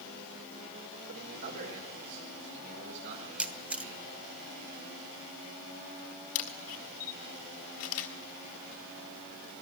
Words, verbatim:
Other enemies, he was not known.